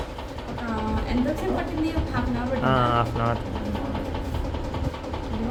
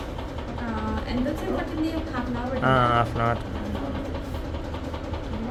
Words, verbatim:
ఎంత సేపు పట్టింది? Half an hour. Half an hour.